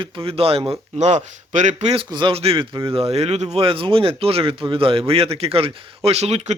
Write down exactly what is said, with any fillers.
відповідаємо. На переписку завжди відповідаю. І люди бувають дзвонять, теж відповідаю. Бо є такі кажуть, ой, Шелудько